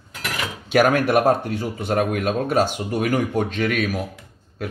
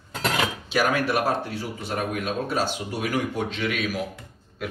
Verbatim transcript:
Chiaramente la parte di sotto sarà quella col grasso, dove noi poggeremo